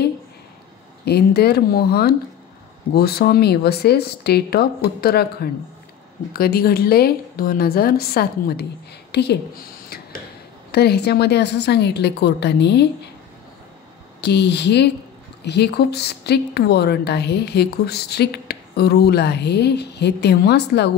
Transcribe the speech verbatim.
इंदेर Mohan Goswami versus state of Uttarakhand कधी घडले दोन हजार सातमध्ये. ठीक आहे. तर ह्याच्यामध्ये असं सांगितलं कोर्टाने की हे हे खूप स्ट्रिक्ट वॉरंट आहे, हे खूप स्ट्रिक्ट रूल आहे, हे तेव्हाच लागू